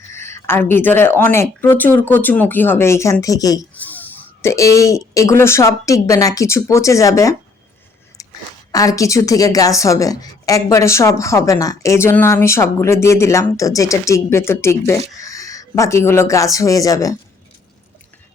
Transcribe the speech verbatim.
আর ভিতরে অনেক প্রচুর কচুমুখী হবে এইখান থেকেই। তো এই এগুলো সব টিকবে না, কিছু পচে যাবে আর কিছু থেকে গাছ হবে, একবারে সব হবে না। এই জন্য আমি সবগুলো দিয়ে দিলাম। তো যেটা টিকবে তো টিকবে, বাকিগুলো গাছ হয়ে যাবে।